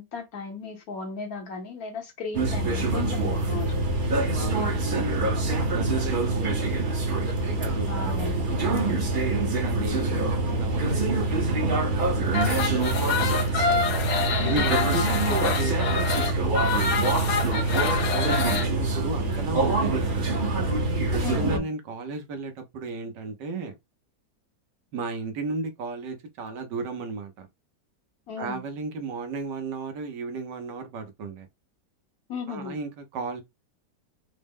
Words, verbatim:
ఎంత టైం మీ ఫోను మీద గాని లేదా స్క్రీన్ టైమ్ కొంచెం ఎక్కువ అవుతుంది. The historic center of San Francisco's Michigan District. During your stay in San Francisco, consider visiting our other national park sites. University of San Francisco offers walks through forests and beaches, along with two hundred years of మొన్న నేను college వెళ్ళేటప్పుడు ఏంటంటే, మా ఇంటి నుండి college చాలా దూరం అనమాట. హ్మ్. ట్రావెలింగ్‌కి మార్నింగ్ ఒక అవర్, ఈవినింగ్ ఒక అవర్ పడుతుండే. ఆ! హుహుహు. ఇంకా కాల్